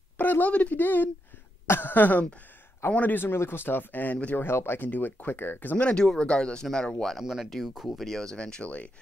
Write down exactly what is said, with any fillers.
but I'd love it if you did. Um, I want to do some really cool stuff, and with your help, I can do it quicker, because I'm going to do it regardless, no matter what. I'm going to do cool videos eventually.